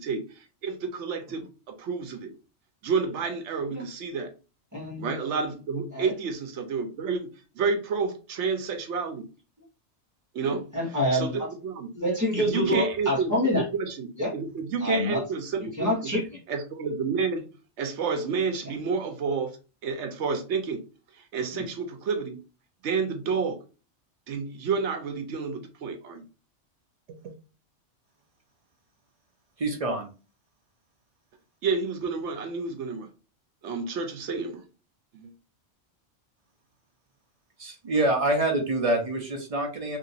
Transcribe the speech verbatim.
if the collective approves of it. During the Biden era, we can see that, and, right? A lot of atheists and stuff, they were very, very pro-transsexuality, you know? And, um, so the, if you, you can't answer the question, yeah. if you can't I'm answer a simple question as far as the man, as far as man should be more evolved as far as thinking and sexual proclivity than the dog, then you're not really dealing with the point, are you? He's gone. Yeah, he was going to run. I knew he was going to run. Um, Church of Satan, bro. Yeah, I had to do that. He was just not going to